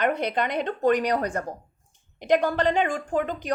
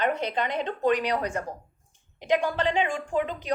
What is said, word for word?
আৰু সেই কাৰণে হেতু পৰিমেয় হৈ যাব। এতিয়া গম পালে না ৰুট ফ'ৰ টো কিয়